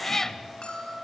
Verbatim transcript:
(no speech)